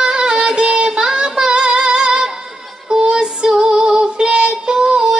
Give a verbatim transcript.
de mamă cu sufletul